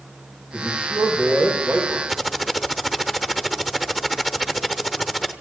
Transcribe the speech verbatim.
To be sure there, quite.